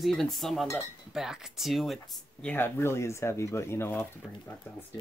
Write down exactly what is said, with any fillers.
There's even some on the back too. It's, yeah, it really is heavy, but you know, I'll have to bring it back downstairs.